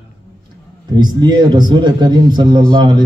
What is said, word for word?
तो इसलिए रसूल करीम सल्लल्लाहु अलैहि